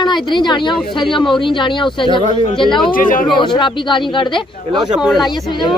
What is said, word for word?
इधर जानियां उस्से दियां मौरी जानियां उस्से दियां जेल्लै ओह् शराबी गाली कड्ढदे ओह् फोन लाइयै